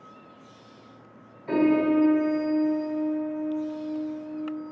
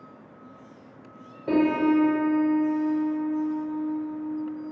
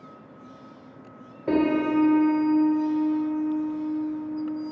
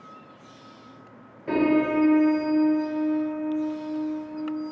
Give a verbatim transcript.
(no speech)